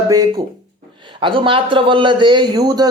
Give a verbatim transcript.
ಬೇಕು. ಅದು ಮಾತ್ರವಲ್ಲದೆ ಯೂದ